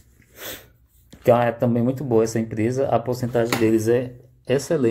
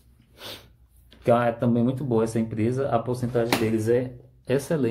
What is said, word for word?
Que é também muito boa essa empresa, a porcentagem deles é excelente.